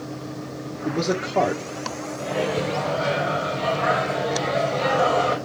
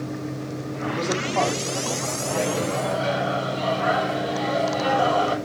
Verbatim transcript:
It was a cart.